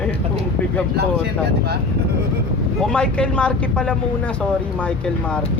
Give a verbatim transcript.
Eh, tubig ang pota. Oh, Michael Marquez pala muna. Sorry, Michael Marquez.